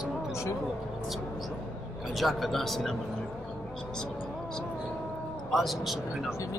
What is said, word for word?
piacevole, è già che da si la mangiare. Ah, sono so,